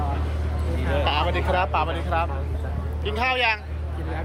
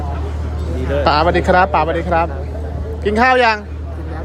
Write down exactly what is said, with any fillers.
ป๋าสวัสดีครับป๋าสวัสดีครับกินข้าวยัง